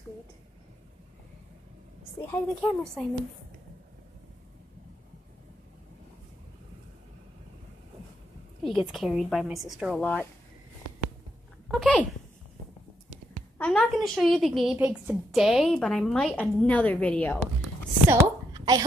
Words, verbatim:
Sweet. Say hi to the camera, Simon. He gets carried by my sister a lot. Okay. I'm not going to show you the guinea pigs today, but I might another video. So,